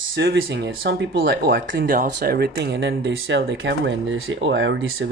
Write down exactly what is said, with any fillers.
servicing it. Some people like, oh, I clean the outside everything, and then they sell the camera and they say, oh, I already serviced